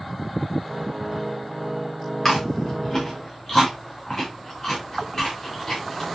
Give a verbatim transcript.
(no speech)